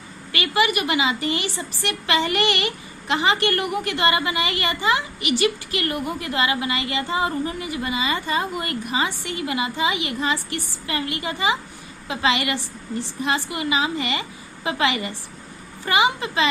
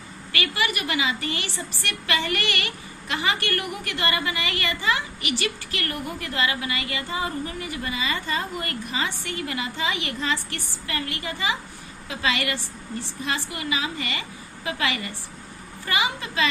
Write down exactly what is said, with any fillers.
Paper जो बनाते हैं सबसे पहले कहाँ के लोगों के द्वारा बनाया गया था? इजिप्ट के लोगों के द्वारा बनाया गया था। और उन्होंने जो बनाया था वो एक घास से ही बना था। ये घास किस फैमिली का था? पपायरस। जिस घास को नाम है पपायरस। फ्रॉम